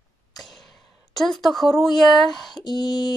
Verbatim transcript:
Często choruję i